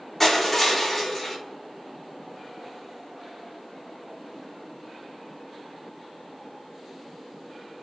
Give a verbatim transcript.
(no speech)